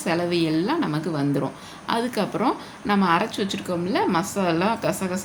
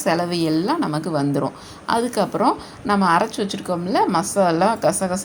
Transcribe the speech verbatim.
செலவு எல்லாம் நமக்கு வந்துடும். அதுக்கப்புறம் நம்ம அரைச்சி வச்சுருக்கோம்ல மசாலா, கசகசா